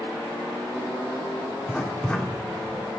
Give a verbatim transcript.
(no speech)